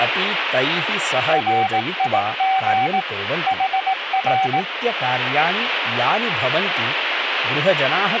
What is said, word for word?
अपि तैः सह योजयित्वा कार्यं कुर्वन्ति । प्रतिनित्यकार्याणि यानि भवन्ति गृहजनाः